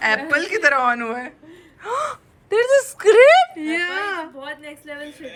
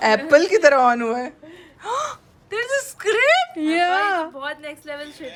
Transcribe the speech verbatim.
Apple की तरह on हुआ है। There's a script. Yeah. बहुत next level shit.